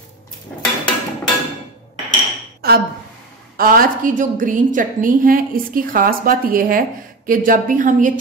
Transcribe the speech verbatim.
अब आज की जो ग्रीन चटनी है, इसकी खास बात यह है कि जब भी हम ये